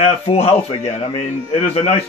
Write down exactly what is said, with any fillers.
at full health again. I mean, it is a nice